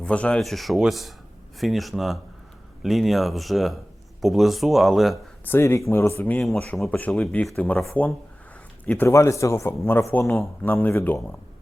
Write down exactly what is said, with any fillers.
Вважаючи, що ось фінішна лінія вже поблизу, але цей рік ми розуміємо, що ми почали бігти марафон, і тривалість цього марафону нам невідома.